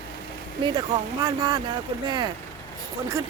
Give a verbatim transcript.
มีแต่ของบ้านๆนะคุณแม่คนขึ้น